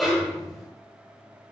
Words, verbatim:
(no speech)